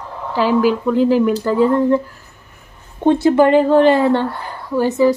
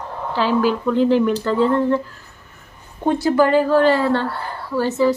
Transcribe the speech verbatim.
Time बिल्कुल ही नहीं मिलता। जैसे जैसे कुछ बड़े हो रहे हैं ना वैसे वैसे